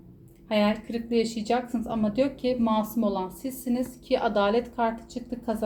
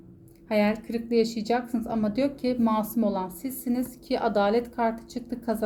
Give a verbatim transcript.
Hayal kırıklığı yaşayacaksınız ama diyor ki masum olan sizsiniz ki adalet kartı çıktı.